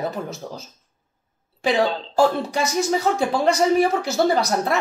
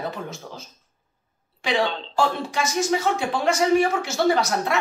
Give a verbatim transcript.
Pon los dos. Pero vale. o, casi es mejor que pongas el mío porque es donde vas a entrar.